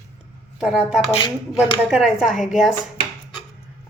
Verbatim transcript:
तर आता आपण बंद करायचा आहे गॅस